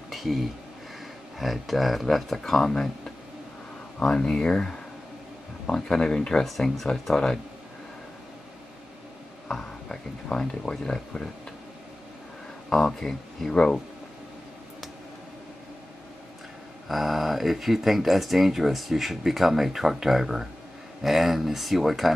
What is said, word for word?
T had uh, left a comment on here. I found kind of interesting, so I thought I'd uh, if I can find it. Where did I put it? Oh, okay, he wrote, uh, if you think that's dangerous, you should become a truck driver and see what kind